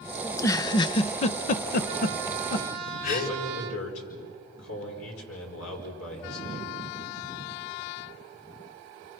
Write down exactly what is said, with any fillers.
Rolling in the dirt, calling each man loudly by his name.